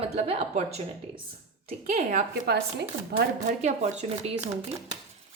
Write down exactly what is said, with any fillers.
मतलब है अपॉर्चुनिटीज़। ठीक है, आपके पास में तो भर भर के अपॉर्चुनिटीज़ होंगी।